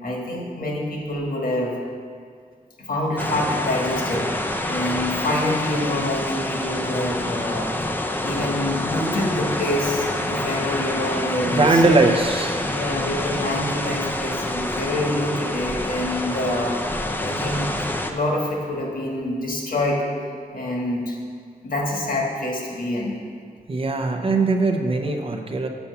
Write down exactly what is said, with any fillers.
I think many people would have found it hard to digest it. And finally, you know, many people would have uh, even looted the place if ever, you know, there is, Vandalized. yeah, they would have vandalized places, they would have looted it, and uh, I think a lot of it would have been destroyed, and that's a sad place to be in. Yeah, and there were many archaeological